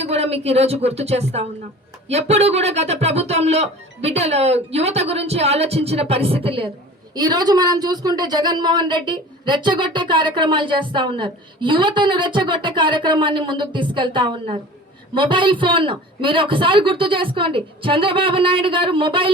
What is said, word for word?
కూడా మీకు ఈరోజు గుర్తు చేస్తా ఉన్నా. ఎప్పుడు కూడా గత ప్రభుత్వంలో బిడ్డల యువత గురించి ఆలోచించిన పరిస్థితి లేదు. ఈ రోజు మనం చూసుకుంటే జగన్మోహన్ రెడ్డి రెచ్చగొట్టే కార్యక్రమాలు చేస్తా ఉన్నారు. యువతను రెచ్చగొట్టే కార్యక్రమాన్ని ముందుకు తీసుకెళ్తా ఉన్నారు. మొబైల్ ఫోన్ మీరు ఒకసారి గుర్తు చేసుకోండి. చంద్రబాబు నాయుడు గారు మొబైల్